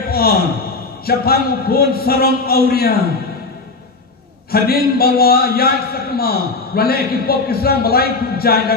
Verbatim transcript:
on Japang Kun Sarong Auria Hadin Balwa Yak Sakma Rale Ki Pop Kisang Balai Kujai